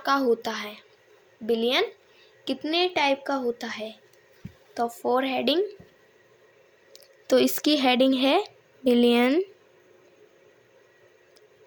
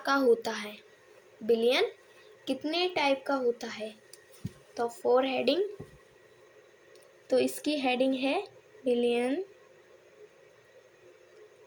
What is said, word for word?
का होता है? बिलियन कितने टाइप का होता है? तो फोर हेडिंग, तो इसकी हेडिंग है बिलियन